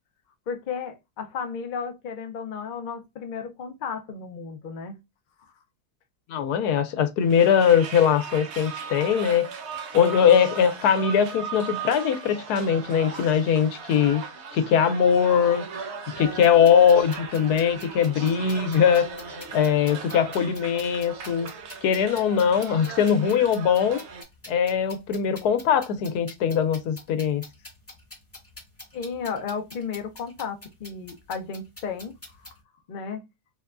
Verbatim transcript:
Porque a família, querendo ou não, é o nosso primeiro contato no mundo, né? Não, é, as, as primeiras relações que a gente tem, né? Hoje é, é a família que ensina tudo pra gente praticamente, né? Ensina a gente que, que, que é amor, o que, que é ódio também, o que, que é briga, é, o que, que é acolhimento. Querendo ou não, sendo ruim ou bom, é o primeiro contato assim, que a gente tem das nossas experiências. Sim, é, é o primeiro contato que a gente tem, né?